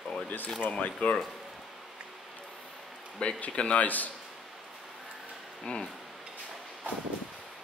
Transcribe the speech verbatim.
Oh, this is for my girl. Baked chicken rice. Mm.